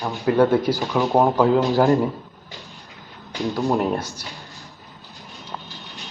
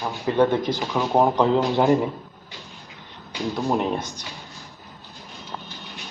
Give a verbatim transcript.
ଆମ ପିଲା ଦେଖି ସକାଳୁ କ'ଣ କହିବେ ମୁଁ ଜାଣିନି, କିନ୍ତୁ ମୁଁ ନେଇ ଆସିଛି।